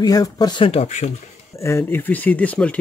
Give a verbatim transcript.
We have percent option, and if we see this multi